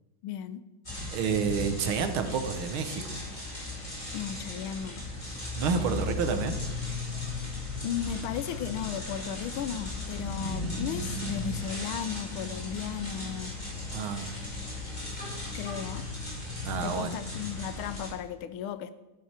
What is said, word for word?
Bien. Eh, Chayanne tampoco es de México. No, Chayanne no. ¿No es de Puerto Rico también? Me parece que no, de Puerto Rico no, pero no es venezolano, colombiano, Ah, creo. ah, Después bueno. está la trampa para que te equivoques.